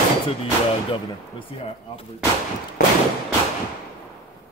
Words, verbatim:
to the uh, governor. Let's see how it operates.